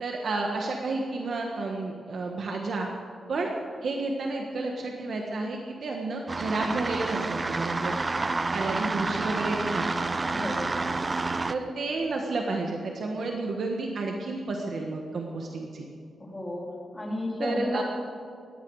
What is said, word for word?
तर अ, अशा काही किंवा अं, अ, भाज्या, पण हे घेताना इतकं लक्षात ठेवायचं आहे, की ते अन्न खराब झालेलं नसलं पाहिजे. म्हणजे त्याला ती बुरशी वगैरे येते ना, तसं. तर ते नसलं पाहिजे. त्याच्यामुळे दुर्गंधी आणखीन पसरेल मग कंपोस्टिंगची. हो आणि तर अ शहरात